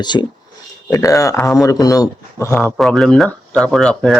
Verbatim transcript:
এটা আহামরি কোনো প্রবলেম না। তারপরে আপনারা